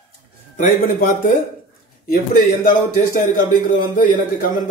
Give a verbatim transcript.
try பண்ணி பார்த்து எப்படி எந்த அளவு டேஸ்டா இருக்கு அப்படிங்கறது வந்து எனக்கு கமெண்ட்